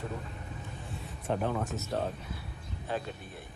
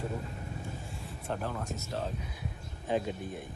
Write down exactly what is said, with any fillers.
ਕਰੋ। ਸਾਡਾ ਹੁਣ ਅਸੀਂ ਸਟਾਰਟ ਇਹ ਗੱਡੀ ਹੈ ਜੀ।